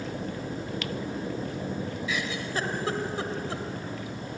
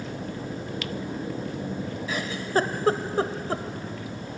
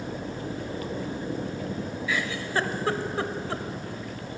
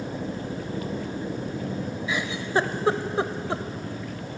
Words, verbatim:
(no speech)